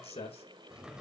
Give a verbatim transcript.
Seth